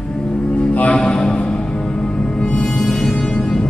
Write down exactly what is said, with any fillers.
Hi.